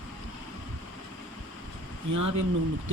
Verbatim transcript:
यहाँ पे हम लोग नुकते